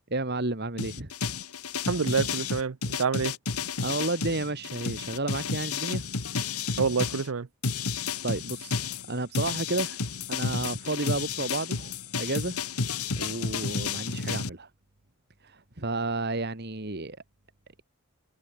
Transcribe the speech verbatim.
ايه يا معلم عامل ايه؟ الحمد لله كله تمام، انت عامل ايه؟ انا والله الدنيا ماشيه اهي، شغاله معاك يعني الدنيا. اه والله كله تمام. طيب بص، انا بصراحه كده انا فاضي بقى بكره وبعده اجازه وما عنديش حاجه اعملها، فيعني